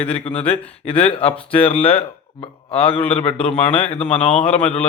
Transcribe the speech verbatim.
ചെയ്തിരിക്കുന്നത്. ഇത് അപ്സ്റ്റെയറിലെ ആകെയുള്ളൊരു ബെഡ്റൂമാണ്. ഇത് മനോഹരമായിട്ടുള്ള